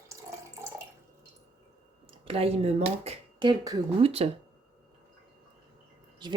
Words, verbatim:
Là, il me manque quelques gouttes. Je vais